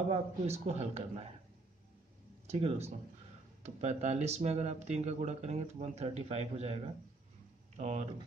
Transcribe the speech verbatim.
अब आपको इसको हल करना है, ठीक है दोस्तों। तो पैंतालीस में अगर आप तीन का गुणा करेंगे तो वन थर्टी फाइव हो जाएगा, और